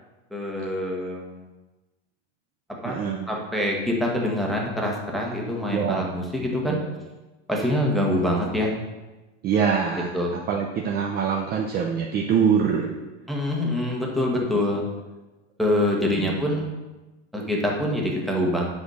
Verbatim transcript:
Mmm, apa, Heeh. sampai kita kedengaran keras-keras itu main Iya. alat musik itu kan pastinya ngeganggu banget ya. Iya, Gitu. apalagi tengah malam kan jamnya tidur. Mhm mhm, betul betul. Eee, jadinya pun, eee, kita pun jadi keganggu banget.